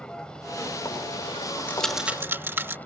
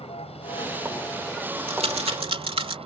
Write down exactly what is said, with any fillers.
(no speech)